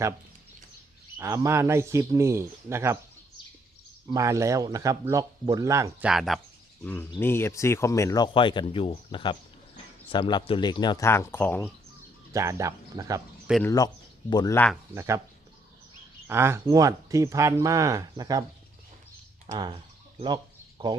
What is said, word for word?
ครับอามาในคลิปนี้นะครับมาแล้วนะครับล็อกบนล่างจ่าดับนี่ เอฟ ซี คอมเมนต์รอค่อยกันอยู่นะครับสำหรับตัวเลขแนวทางของจ่าดับนะครับเป็นล็อกบนล่างนะครับอ่ะงวดที่ผ่านมานะครับอ่าล็อกของ